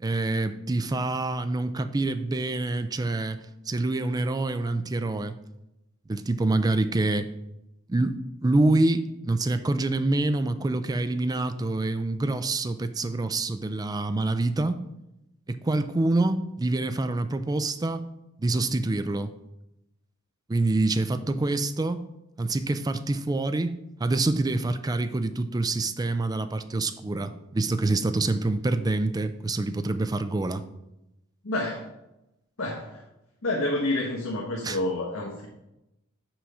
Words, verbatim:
eh, ti fa non capire bene, cioè, se lui è un eroe o un antieroe, del tipo magari che l- lui non se ne accorge nemmeno, ma quello che ha eliminato è un grosso pezzo grosso della malavita e qualcuno gli viene a fare una proposta di sostituirlo. Quindi dice, hai fatto questo, anziché farti fuori, adesso ti devi far carico di tutto il sistema dalla parte oscura, visto che sei stato sempre un perdente, questo gli potrebbe far gola. Beh, beh, beh, devo dire che insomma questo è un film.